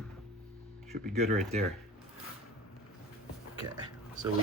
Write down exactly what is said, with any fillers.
Should be good right there. Okay, so we